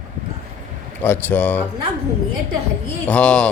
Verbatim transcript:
अच्छा, अपना घूमिए टहलिए। हाँ।